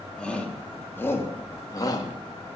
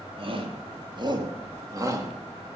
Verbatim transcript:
(no speech)